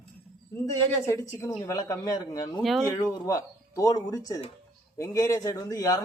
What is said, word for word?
இந்த area side chicken கொஞ்சம் விலை கம்மியா இருக்குங்க. நூத்தி எழுபது ரூபா தோல் உரிச்சது. எங்க ஏரியா சைடு வந்து